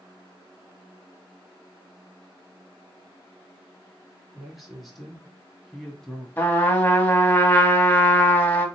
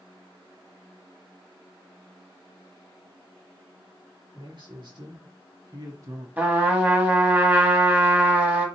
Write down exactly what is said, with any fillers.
Next is the heel drop.